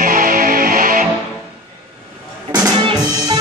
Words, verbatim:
(no speech)